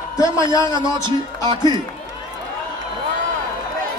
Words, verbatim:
de mañana noche aquí.